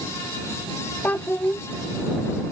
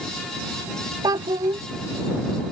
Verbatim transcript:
Papu.